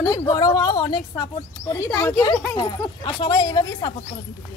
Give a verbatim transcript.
অনেক বড় হও, অনেক সাপোর্ট করি তোমাকে আর সবাই এইভাবেই সাপোর্ট করে দিতে।